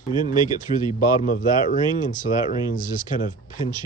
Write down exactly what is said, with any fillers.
We didn't make it through the bottom of that ring, and so that ring is just kind of pinching